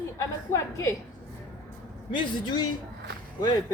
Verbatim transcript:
Amekuwa gay. Mimi sijui. Wewe